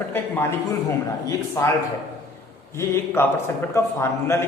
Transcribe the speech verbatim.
का एक मॉलिक्यूल घूम रहा है, ये एक साल्ट है, ये एक कॉपर सल्फेट का फार्मूला